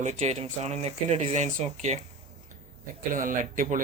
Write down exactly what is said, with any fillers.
Quality items ആണ്. നെക്കിൻ്റെ designs നോക്കിയേ, നെക്കിൽ നല്ല അടിപൊളി